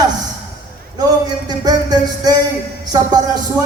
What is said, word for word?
noong Independence Day sa Parasway.